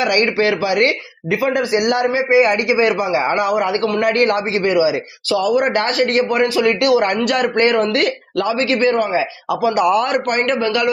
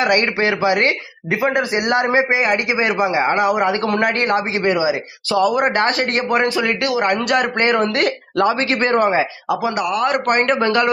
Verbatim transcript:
Ride போயிருப்பாரு. Defenders எல்லாருமே போய் அடிக்க போயிருப்பாங்க. ஆனா அவர் அதுக்கு முன்னாடியே லாபிக்கு போயிருவாரு. ஸோ அவரை டேஷ் அடிக்க போறேன்னு சொல்லிட்டு ஒரு அஞ்சாறு பிளேயர் வந்து லாபிக்கு போயிருவாங்க. அப்போ அந்த ஆறு பாயிண்ட் பெங்காலூர்